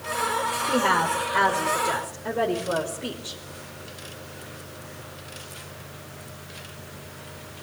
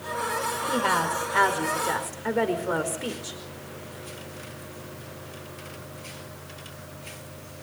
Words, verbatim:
He has, as you suggest, a ready flow of speech.